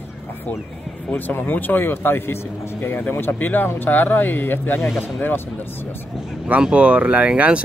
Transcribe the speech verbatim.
a full. A full somos muchos y está difícil, así que hay que meter mucha pila, mucha garra y este año hay que ascender o ascender, sí o sí. Van por la venganza.